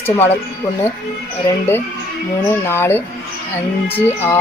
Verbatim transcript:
first model ஒன்று ரெண்டு மூணு நாலு அஞ்சு ஆறு